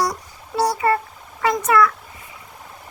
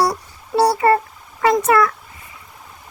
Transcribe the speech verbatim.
మీకు కొంచెం